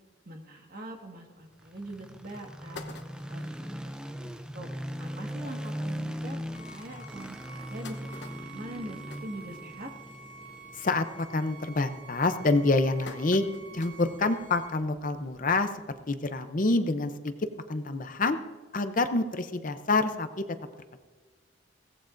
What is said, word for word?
Sementara pemasukan kalian juga terbatas. Tuh, apa sih langkah konkretnya supaya ekonomi kalian bisa tetap aman dan stabil juga sehat? Saat pakan terbatas dan biaya naik, campurkan pakan lokal murah seperti jerami dengan sedikit pakan tambahan agar nutrisi dasar sapi tetap terpenuhi.